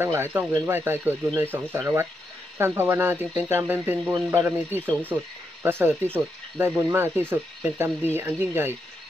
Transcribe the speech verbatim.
ทั้งหลายต้องเวียนว่ายตายเกิดอยู่ในสองสารวัฏการภาวนาจึงเป็นการบำเพ็ญบุญบารมีที่สูงสุดประเสริฐที่สุดได้บุญมากที่สุดเป็นกรรมดีอันยิ่งใหญ่